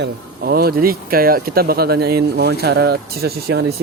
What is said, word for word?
Oh, jadi kayak kita bakal tanyain wawancara siswa-siswa yang ada di sini.